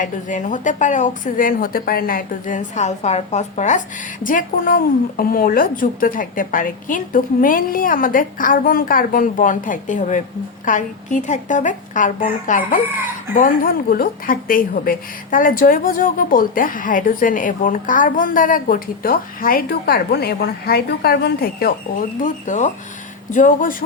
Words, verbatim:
Hydrogen হতে পারে oxygen, হতে পারে নাইট্রোজেন, সালফার, ফসফরাস, যে কোনো মৌল যুক্ত থাকতে পারে। কিন্তু মেইনলি আমাদের কার্বন কার্বন বন্ড থাকতে হবে। কি থাকতে হবে? কার্বন কার্বন বন্ধনগুলো থাকতেই হবে। তাহলে জৈব যৌগ বলতে হাইড্রোজেন এবং কার্বন দ্বারা গঠিত হাইড্রোকার্বন এবং হাইড্রোকার্বন থেকে উদ্ভূত যৌগ